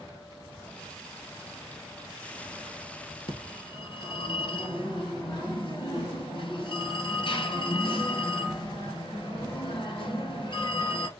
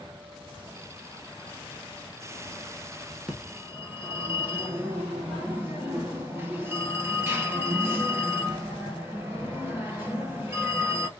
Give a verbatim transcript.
(no speech)